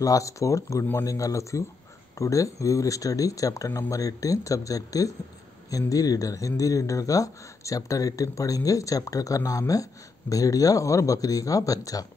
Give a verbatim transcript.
Class fourth, good morning all of you. Today we will study chapter number eighteen. Subject is Hindi reader. Hindi reader का chapter अठारह पढ़ेंगे. Chapter का नाम है भेड़िया और बकरी का बच्चा.